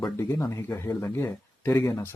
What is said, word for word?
ಬಡ್ಡಿಗೆ ನಾನು ಈಗ ಹೇಳ್ದಂಗೆ ತೆರಿಗೆಯನ್ನ